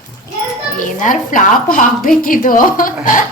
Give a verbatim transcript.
ಏನಾರು ಫ್ಲಾಪ್ ಆಗ್ಬೇಕಿದು.